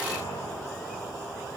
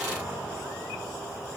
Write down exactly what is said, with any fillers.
(no speech)